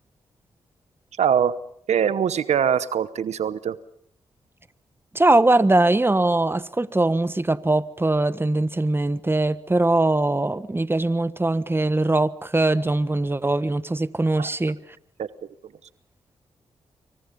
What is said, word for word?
Ciao, che musica ascolti di solito? Ciao, guarda, io ascolto musica pop eh, tendenzialmente, però mi piace molto anche il rock, John Bon Jovi, non so se Ah, conosci. certo, certo, li conosco.